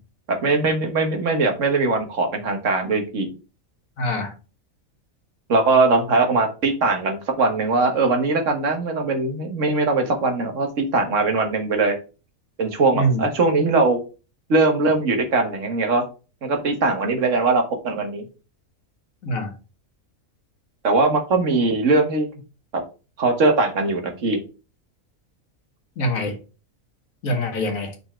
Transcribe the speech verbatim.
แบบไม่ไม่ไม่ไม่ไม่ไม่แบบไม่ได้มีวันขอเป็นทางการด้วยพี่อ่าเราก็น้องท้ายก็มาตีต่างกันสักวันหนึ่งว่าเออวันนี้แล้วกันนะไม่ต้องเป็นไม่ไม่ไม่ต้องเป็นสักวันหนึ่งก็ตีต่างมาเป็นวันหนึ่งไปเลยเป็นช่วงแบบอ่ะอืมช่วงนี้ที่เราเริ่มเริ่มอยู่ด้วยกันอย่างเงี้ยเงี้ยก็มันก็ตีต่างวันนี้ไปเลยกันว่าเราคบกันวันนี้อ่าแต่ว่ามันก็มีเรื่องที่แบบ culture ต่างกันอยู่นะพี่ ยังไงยังไงยังไง